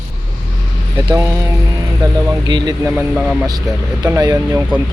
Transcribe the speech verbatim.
Itong dalawang gilid naman mga master, ito na yon yung control